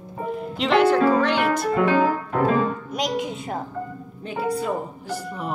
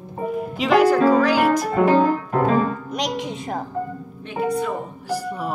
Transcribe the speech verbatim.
You guys are great. Make it so. Make it so slow.